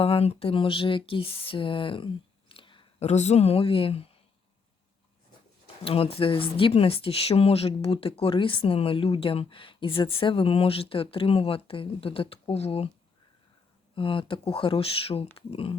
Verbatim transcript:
таланти, може, якісь розумові от, здібності, що можуть бути корисними людям. І за це ви можете отримувати додаткову таку хорошу